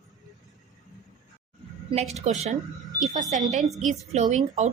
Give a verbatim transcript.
Next question. If a sentence is flowing out